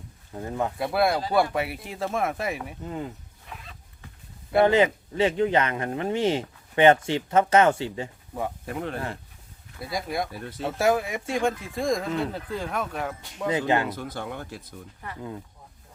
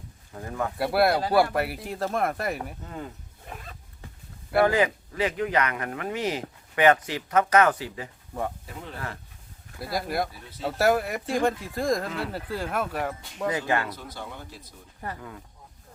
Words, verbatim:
เห็นบ่ก็เพื่อเอาพ่วงไปกับขี้ตะม้อใส่นี่อืมก็เรียกเรียกยุ่อย่างหันมันมีแปดสิบทับเก้าสิบเลยบ่แต่ไม่รู้อะไรเดี๋ยวจักเดี๋ยวเอาเต้าเอฟซีเพิ่นสิซื้อเพิ่นซื้อเฮากับเลขอย่างศูนย์สองแล้วก็เจ็ดศูนย์